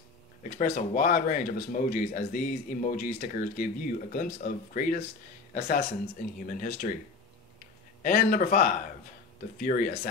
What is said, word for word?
Express a wide range of emojis, as these emoji stickers give you a glimpse of greatest assassins in human history. And number five, the Fury Assassin.